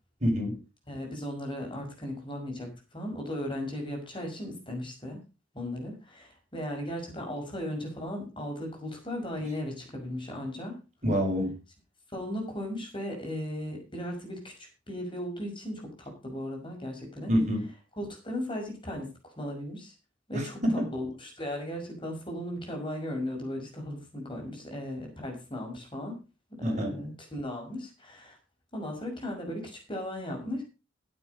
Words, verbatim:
Hı hı. Ee, biz onları artık hani kullanmayacaktık falan. O da öğrenci evi yapacağı için istemişti onları. Ve yani gerçekten altı ay önce falan aldığı koltuklar daha yeni eve çıkabilmiş anca. Wow. Salona koymuş ve e, bir artı bir küçük bir evi olduğu için çok tatlı bu arada gerçekten Hı ev. hı. Koltukların sadece iki tanesini kullanabilmiş. Ve çok tatlı olmuştu yani gerçekten salonu mükemmel görünüyordu. Böyle işte halısını koymuş, e, perdesini almış falan. E, Aha. tülünü almış. Ondan sonra kendine böyle küçük bir alan yapmış.